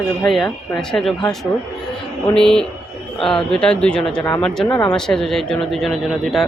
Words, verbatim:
ভাইয়া মানে সেজ ভাসুর উনি দুইটা দুইজনের জন্য, আমার জন্য আর আমার সেজ যাইয়ের জন্য দুইজনের জন্য দুইটা